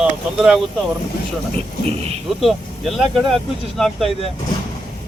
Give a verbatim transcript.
ತೊಂದರೆ ಆಗುತ್ತೋ ಅವ್ರನ್ನ ಬಿಡಿಸೋಣ. ಇವತ್ತು ಎಲ್ಲ ಕಡೆ ಅಕ್ವಿಜಿಷನ್ ಆಗ್ತಾ ಇದೆ.